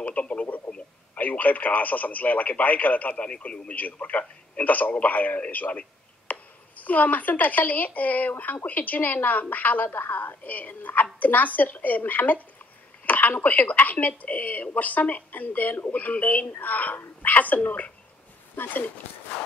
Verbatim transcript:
waddanba lagu xukumo ayuu qayb ka ahaa saasan isla laakiin baahi kale taa daani kulli uma jeedo marka intaas uga baxaya su'aali waa maxsanta kale ee waxaan ku xijinaynaa maxaladaha Cabdi Naasir Maxamed waxaan ku xigo Ahmed Warsame and then ugu dambeyn Xasan Nuur ma sanad